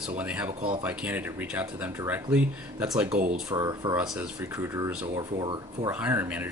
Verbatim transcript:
So when they have a qualified candidate, reach out to them directly. That's like gold for, for us as recruiters or for, for a hiring manager.